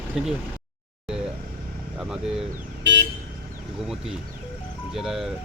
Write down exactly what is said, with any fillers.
Thank you. আমাদের গোমতী জেলার